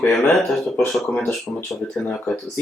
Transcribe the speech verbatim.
Dziękujemy. Też poproszę o komentarz pomyczowy Ty na Akatuzji.